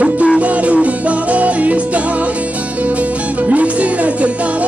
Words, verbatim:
Tu marido para está, y si la